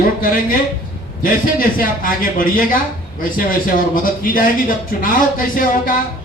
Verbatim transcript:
करेंगे। जैसे जैसे आप आगे बढ़िएगा वैसे वैसे और मदद की जाएगी। जब चुनाव कैसे होगा